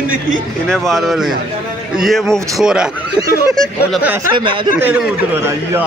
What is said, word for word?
इन्हें बार बार ये मुफ्त हो रहा है।